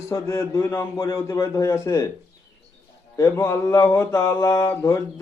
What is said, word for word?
দুই নম্বরে অতিবাহিত হইয়াছে এবং আল্লাহ তাআলা ধৈর্য